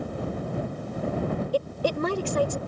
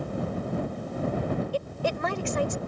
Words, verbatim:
It, it might excite some